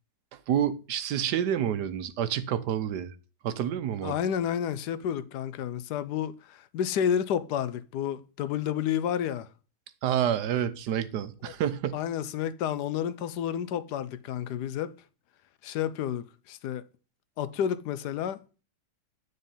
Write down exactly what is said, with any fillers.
Bu siz şey diye mi oynuyordunuz? Açık kapalı diye. Hatırlıyor musun o modu? Aynen aynen şey yapıyorduk kanka. Mesela bu biz şeyleri toplardık. Bu W W E var ya. Aa evet, SmackDown. O, aynen SmackDown. Onların tasolarını toplardık kanka biz hep. Şey yapıyorduk işte atıyorduk mesela.